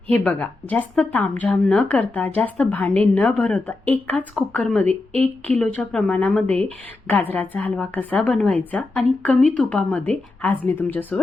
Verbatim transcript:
हे बघा, जास्त तामझाम न करता, जास्त भांडे न भरवता एकाच कुकरमध्ये एक किलोच्या प्रमाणामध्ये गाजराचा हलवा कसा बनवायचा आणि कमी तुपामध्ये आज मी तुमच्यासोबत